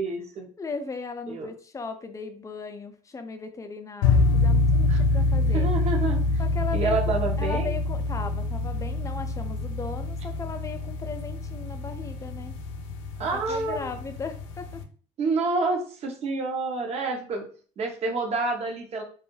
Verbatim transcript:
Isso. Levei ela no Eu. pet shop, dei banho, chamei veterinário, fizemos tudo o que tinha pra fazer. Só que ela e veio, ela tava ela bem? Veio com, tava, tava bem, não achamos o dono, só que ela veio com um presentinho na barriga, né? Ah! Ela tá grávida. Nossa senhora! É, deve ter rodado ali pela